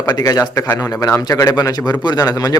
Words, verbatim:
चपाती काय जास्त खाणं होणे, पण आमच्याकडे पण असे भरपूर जण असतात, म्हणजे